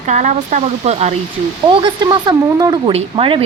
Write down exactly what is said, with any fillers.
കാലാവസ്ഥാ വകുപ്പ് അറിയിച്ചു. ഓഗസ്റ്റ് മാസം മൂന്നോടുകൂടി മഴ